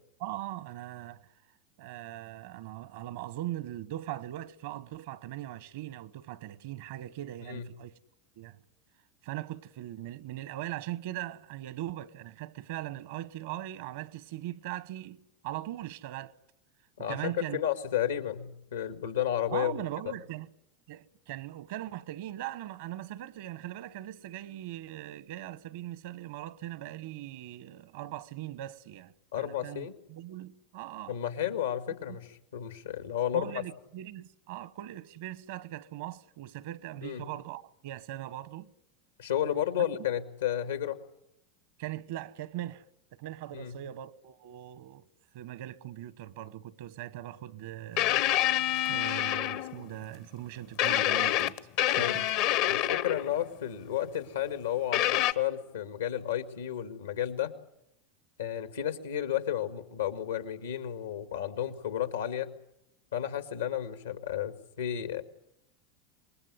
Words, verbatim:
اه اه انا آه انا على ما اظن الدفعه دلوقتي في الدفعه تمانية وعشرين او الدفعه تلاتين حاجه كده يعني في امم. الاي تي يعني. فانا كنت في ال- من من الاوائل، عشان كده يا دوبك انا خدت فعلا الاي تي اي، عملت السي في بتاعتي على طول اشتغلت. عشان وكمان كان في كان نقص تقريبا في البلدان العربية اه ما انا بقول لك وكده. كان كان وكانوا محتاجين. لا انا ما انا ما سافرتش يعني، خلي بالك انا لسه جاي جاي على سبيل المثال الامارات هنا بقالي اربع سنين بس يعني. فانا أربع كان سنين كل اه طب ما اه حلو على فكرة، مش مش اللي هو كل الأربع سنين. الاكسبيرينس اه كل الاكسبيرينس بتاعتي كانت في مصر، وسافرت امريكا امم. برضو قعدت فيها سنه برضو. شغل برضه ولا كانت آه، هجرة؟ كانت لا كانت منحه كانت منحه دراسيه امم. برضو في مجال الكمبيوتر. برضو كنت ساعتها باخد آه، آه، اسمه ده انفورميشن تكنولوجي مانجمنت. الفكرة إن هو في الوقت الحالي اللي هو عاوز يشتغل في مجال الأي تي والمجال ده، يعني في ناس كتير دلوقتي بقوا بقوا مبرمجين وعندهم خبرات عالية. فأنا حاسس إن أنا مش هبقى في